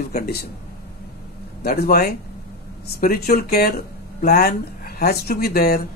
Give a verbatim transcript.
condition. That is why spiritual care plan has to be there